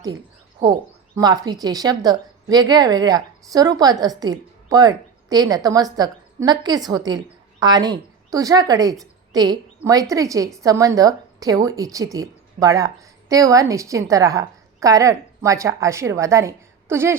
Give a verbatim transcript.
असतील. हो, माफीचे शब्द वेगळ्या वेगळ्या स्वरूपात असतील, पण ते नतमस्तक नक्कीच होतील आणि तुझ्याकडेच ते मैत्रीचे संबंध ठेवू इच्छितील. बाळा, तेव्हा निश्चिंत राहा, कारण माझ्या आशीर्वादाने तुझे